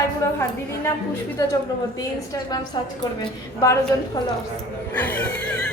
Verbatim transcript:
এগুলো ভার দিদি নাম পুষ্পিতা চক্রবর্তী, ইনস্টাগ্রাম সার্চ করবেন, বারো জন ফলোয়ার্স।